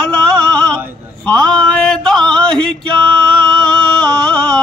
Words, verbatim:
फायदा ही क्या।